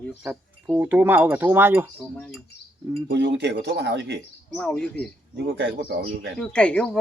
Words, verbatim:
อยู่ครับผู้โทรมาเอากับโทรมาอยู่โทรมาอยู่ผู้อยู่กรุงเทพก็โทรมาหาอยู่พี่มาเอาอยู่พี่อยู่ใกล้ก็บ่เอาอยู่ใกล้อยู่ใกล้ก็